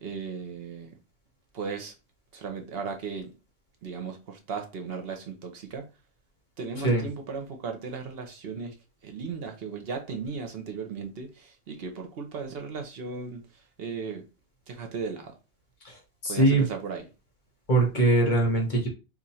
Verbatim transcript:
eh, puedes, solamente ahora que, digamos, cortaste una relación tóxica, tener más Sí, tiempo para enfocarte en las relaciones eh, lindas que vos ya tenías anteriormente y que por culpa de esa relación eh, dejaste de lado. Podrías sí, empezar por ahí. porque realmente yo